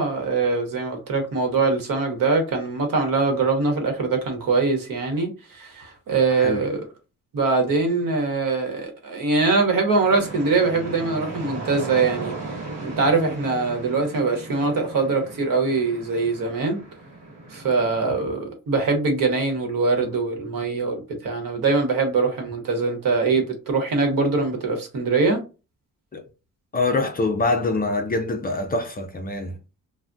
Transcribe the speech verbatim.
آه، زي ما قلت لك موضوع السمك ده كان المطعم اللي أنا جربنا في الآخر ده كان كويس يعني. حلو. آه بعدين آه يعني انا بحب لما اروح اسكندريه بحب دايما اروح المنتزه يعني. انت عارف احنا دلوقتي ما بقاش في مناطق خضراء كتير قوي زي زمان، فبحب الجناين والورد والميه والبتاع. انا دايما بحب اروح المنتزه. انت ايه بتروح هناك برضو لما بتبقى في اسكندريه؟ اه رحته بعد ما اتجدد بقى تحفة كمان.